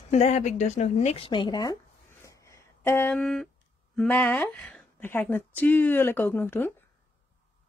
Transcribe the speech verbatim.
Daar heb ik dus nog niks mee gedaan. Um, maar, dat ga ik natuurlijk ook nog doen.